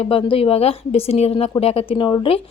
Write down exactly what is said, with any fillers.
ಬಂದು ಇವಾಗ ಬಿಸಿ ನೀರನ್ನ ಕುಡಿಯಾಕತ್ತೀನಿ ನೋಡ್ರಿ.